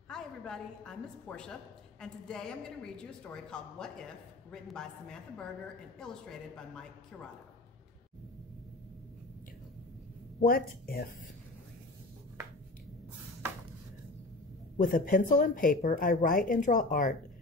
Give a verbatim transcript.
Hi everybody, I'm Miss Portia, and today I'm going to read you a story called What If, written by Samantha Berger and illustrated by Mike Curato. What if? With a pencil and paper, I write and draw art